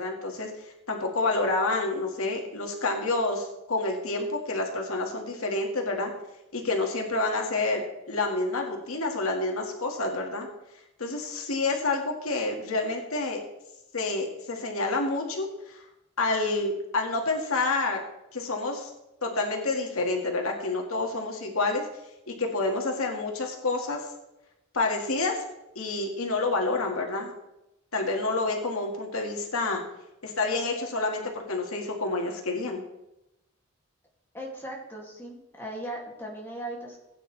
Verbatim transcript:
Entonces tampoco valoraban, no sé, los cambios con el tiempo, que las personas son diferentes, ¿verdad? Y que no siempre van a hacer las mismas rutinas o las mismas cosas, ¿verdad? Entonces sí es algo que realmente se, se señala mucho al, al no pensar que somos totalmente diferentes, ¿verdad? Que no todos somos iguales y que podemos hacer muchas cosas parecidas y, y no lo valoran, ¿verdad? Tal vez no lo ven como un punto de vista, está bien hecho solamente porque no se hizo como ellas querían. Exacto, sí. Hay, también hay hábitos